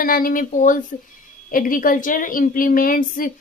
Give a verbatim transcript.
बनाने में poles agriculture implements